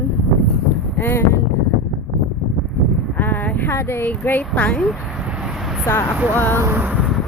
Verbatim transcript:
and I had a great time sa ako ang